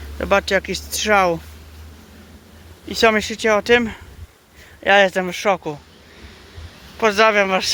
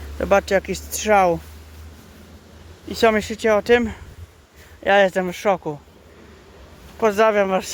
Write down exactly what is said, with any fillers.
Zobaczcie, jaki strzał. I co myślicie o tym? Ja jestem w szoku. Pozdrawiam was.